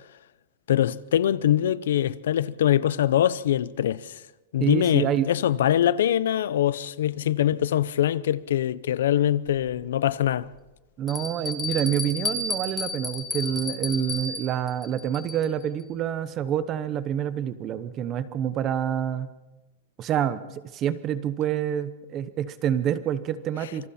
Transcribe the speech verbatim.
Pero s- tengo entendido que está el efecto mariposa dos y el tres. Sí, sí, Dime, hay, ¿esos valen la pena o si- simplemente son flanker que, que realmente no pasa nada? no, en- mira, en mi opinión no vale la pena porque el- el- la, la temática de la película se agota en la primera película, porque no es como para, o sea, si- siempre tú puedes eh, extender cualquier temática